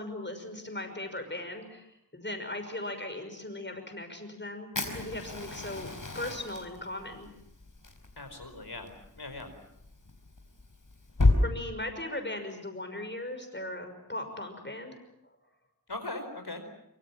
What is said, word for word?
who listens to my favorite band, then I feel like I instantly have a connection to them because we have something so personal in common. Absolutely, yeah. Yeah, yeah. For me, my favorite band is The Wonder Years. They're a pop punk band. Okay, okay.